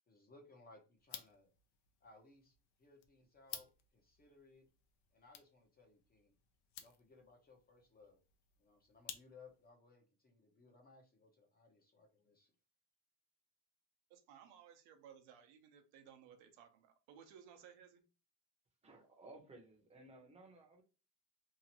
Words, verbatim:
Cause it's looking like you trying to at least hear things out, consider it. And I just want to tell you, King, don't forget about your first love. You know what I'm saying? I'm going to mute up. Y'all go ahead and continue to build. I'm going to actually go to the audience so I can listen. That's fine. I'm always hear brothers out, even if they don't know what they're talking about. But what you was going to say, Hezzy? All praises. And uh, no, no, I was